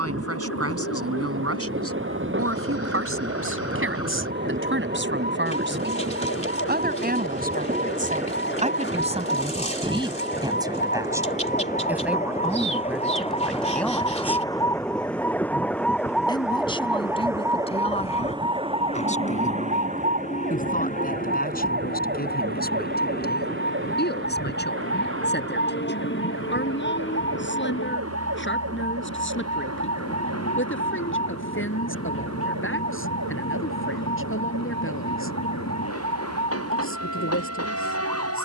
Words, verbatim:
buying fresh grasses and young rushes, or a few parsnips, carrots, and turnips from the farmer's field. Other animals are quite safe. I could do something with my teeth, answered the Bachelor, if they were only where the tip of my tail is. And what shall I do with the tail I have? Asked Ballywag, who thought that the Bachelor was to give him his white-tipped tail. Eels, my children, said their teacher, are long, slender, sharp-nosed, slippery people, with a fringe of fins along their backs and another fringe along their bellies. Us, look to the west of us.